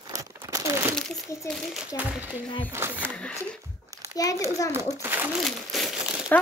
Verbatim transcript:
Evet, makas getirdik. Gel bakayım, ver bakayım kardeşim. Yerde uzanma, otur, tamam mı?